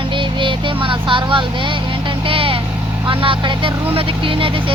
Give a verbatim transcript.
ఇది అయితే మన సార్ వాళ్ళదే. ఏంటంటే మన అక్కడైతే రూమ్ అయితే క్లీన్ అయితే